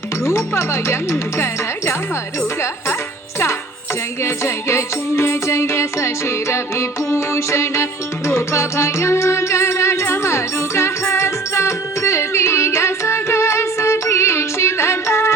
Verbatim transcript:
ರೂಪಭಯಂಕರ ಡಮರುಗ ಹಸ್ತ ಜಯ ಜಯ ಜಯ ಜಯ ಸಶಿರ ವಿಭೂಷಣ ರೂಪಭಯಂಕರ ಡಮರುಗ ಹಸ್ತ